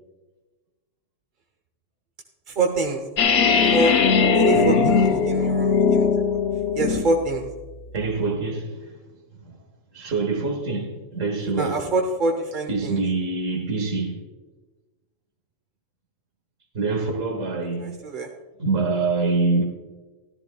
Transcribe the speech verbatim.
Four things. Four. Any four things you give me room. You give me time. Yes, four things. Any for this? So the first thing that is You can about afford four different is things. the P C, then followed Are by you still there? by